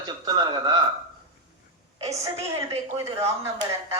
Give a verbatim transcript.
ಚೆಪ್ತುನ್ನಾನು ಕದಾ ಎಷ್ಟತಿ ಹೇಳಬೇಕು ಇದು wrong number ಅಂತ